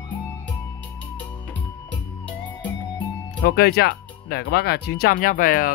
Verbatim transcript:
Ok chưa? Để các bác là chín trăm nhá. Về